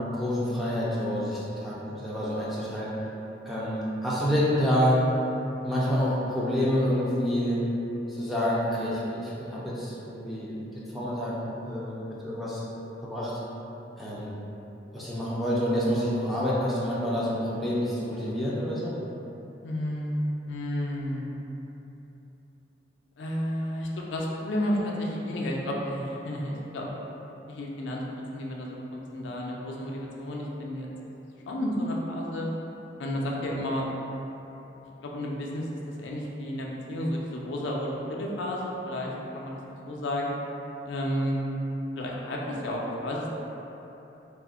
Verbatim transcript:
große Freiheit, so sich den Tag selber so einzuteilen. Ähm, hast du denn da manchmal auch Probleme irgendwie zu sagen: „Okay, ich ich habe jetzt irgendwie den Vormittag, ähm, mit irgendwas verbracht, ähm, was ich machen wollte und jetzt muss ich noch arbeiten.“ Hast du manchmal da so 'n Problem, dich zu motivieren oder so? Hm, hm. Äh, ich glaube, das Problem habe ich tatsächlich weniger. Ich glaube ich glaube, die Finanzspritzen, die mir da so kommen, sind da 'ne große Motivation. Ich bin jetzt schon in so 'ner Phase, ich meine, man sagt ja immer, ich glaube, in 'nem Business ist das ähnlich wie in 'ner Beziehung, so diese rosarote Pille-Phase. Vielleicht kann man das auch so sagen. Ähm, vielleicht bleibt das ja auch, ich weiß es nicht.